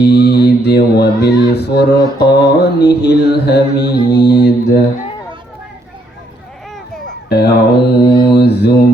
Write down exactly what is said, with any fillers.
وبالفرقانه الحميد. أعوذ